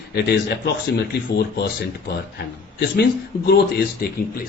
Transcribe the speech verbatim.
It is approximately four percent per annum. This means growth is taking place.